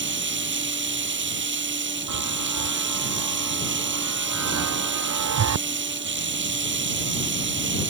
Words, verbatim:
(no speech)